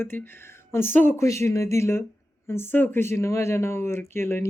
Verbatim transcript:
होती आणि सहखुशीनं दिलं आणि सहखुशीनं माझ्या नावावर केलं.